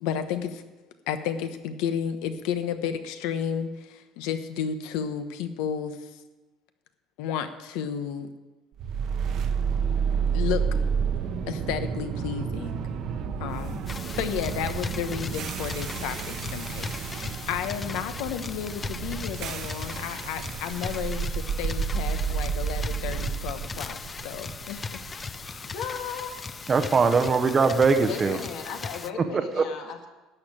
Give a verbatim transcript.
but I think it's I think it's getting it's getting a bit extreme just due to people's want to look aesthetically pleasing. Um, so yeah, that was the reason for this topic tonight. I am not going to be able to be here that long. I, I, I'm never able to stay past like eleven thirty, twelve o'clock. So that's fine. That's why we got Vegas here.